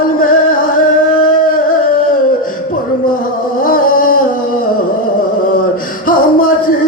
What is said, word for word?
में